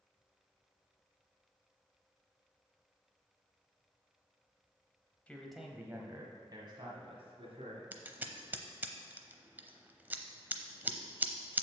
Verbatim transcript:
She retained the younger Aristobulus with her.